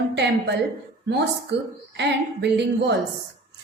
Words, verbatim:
temple, mosque and building walls.